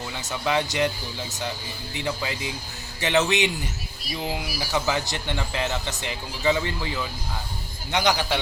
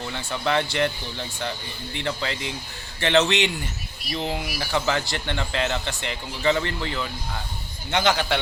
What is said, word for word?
kulang sa budget, kulang sa hindi na pwedeng galawin yung naka-budget na na pera kasi kung gagalawin mo yun, ah, nga nga ka talaga.